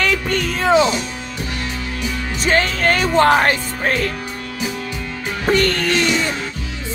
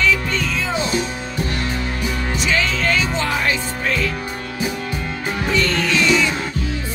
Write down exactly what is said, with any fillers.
A P U J A Y space B